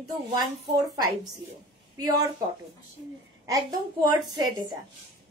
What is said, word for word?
কিন্তু one four five zero pure cotton, একদম কোয়ার্ড set এটা।